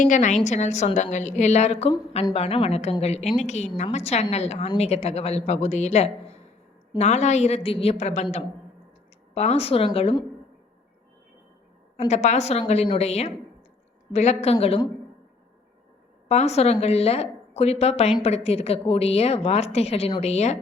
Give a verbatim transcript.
எங்கள் nine channel சொந்தங்கள் எல்லாருக்கும் அன்பான வணக்கங்கள். இன்றைக்கி நம்ம சேனல் ஆன்மீக தகவல் பகுதியில் நாலாயிர திவ்ய பிரபந்தம் பாசுரங்களும் அந்த பாசுரங்களினுடைய விளக்கங்களும் பாசுரங்களில் குறிப்பாக பயன்படுத்தி இருக்கக்கூடிய வார்த்தைகளினுடைய